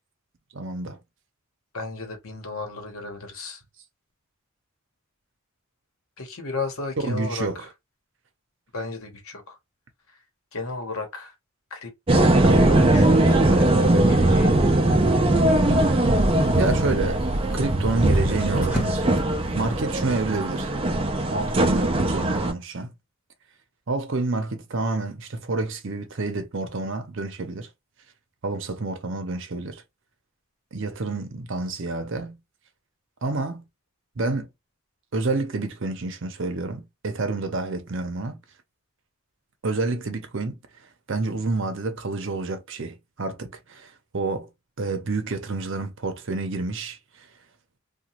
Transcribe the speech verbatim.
zamanda. Bence de bin dolarları görebiliriz. Peki biraz daha Çok genel güç olarak, yok. Bence de güç yok. Genel olarak kripto. Ya şöyle, kriptonun geleceği ne olur? Market şuna evrilebilir. Konuşacağım. Altcoin marketi tamamen işte Forex gibi bir trade etme ortamına dönüşebilir. Alım satım ortamına dönüşebilir. Yatırımdan ziyade. Ama ben özellikle Bitcoin için şunu söylüyorum. Ethereum'u da dahil etmiyorum ona. Özellikle Bitcoin bence uzun vadede kalıcı olacak bir şey. Artık o e, büyük yatırımcıların portföyüne girmiş